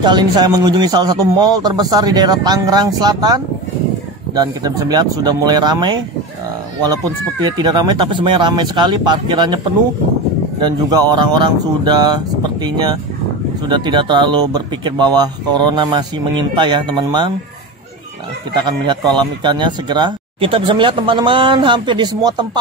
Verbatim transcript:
Kali ini saya mengunjungi salah satu mall terbesar di daerah Tangerang Selatan, dan kita bisa melihat sudah mulai ramai. uh, Walaupun sepertinya tidak ramai, tapi sebenarnya ramai sekali. Parkirannya penuh, dan juga orang-orang sudah sepertinya sudah tidak terlalu berpikir bahwa corona masih mengintai ya teman-teman. Nah, kita akan melihat kolam ikannya segera. Kita bisa melihat teman-teman, hampir di semua tempat